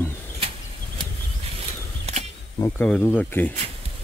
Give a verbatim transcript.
No cabe duda que